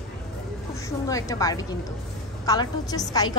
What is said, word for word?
খুব সুন্দর একটা বারবি, কিন্তু কালারটা হচ্ছে স্কাই